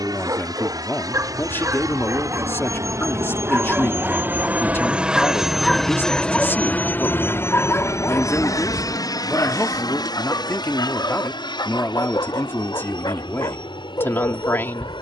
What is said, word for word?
But she gave him a look of such earnest entreaty that Lieutenant followed her distance to see what would happen. I am very grateful, but I hope you will not think any more about it, nor allow it to influence you in any way. To numb the brain.